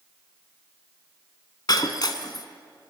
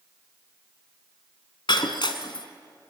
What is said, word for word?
(no speech)